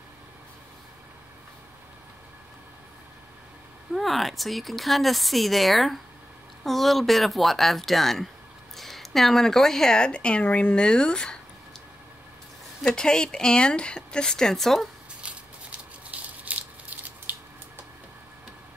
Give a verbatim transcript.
Alright, so you can kind of see there a little bit of what I've done. Now I'm going to go ahead and remove the tape and the stencil.